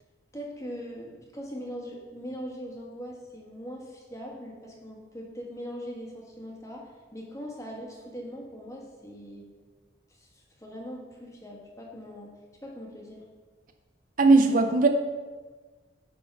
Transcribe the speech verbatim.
Peut-être que quand c'est mélangé, mélangé aux angoisses, c'est moins fiable parce qu'on peut peut-être mélanger des sentiments, et cetera. Mais quand ça arrive soudainement, pour moi, c'est vraiment plus fiable. Je sais pas comment, je sais pas comment te le dire. Ah mais je vois complètement.